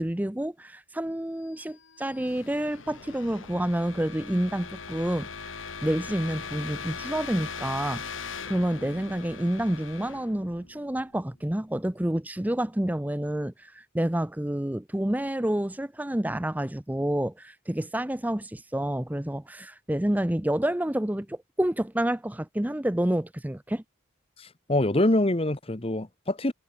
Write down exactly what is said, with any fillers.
늘리고 삼십 짜리를 파티룸을 구하면 그래도 인당 조금 낼 수 있는 돈이 좀 줄어드니까 그러면 내 생각에 인당 육만 원으로 충분할 것 같긴 하거든. 그리고 주류 같은 경우에는 내가 그 도매로 술 파는 데 알아가지고 되게 싸게 사올 수 있어. 그래서 내 생각에 여덟 명 정도면 조금 적당할 것 같긴 한데 너는 어떻게 생각해? 어, 여덟 명이면은 그래도 파티룸